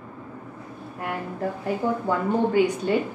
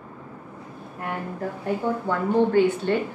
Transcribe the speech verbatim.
And uh, I got one more bracelet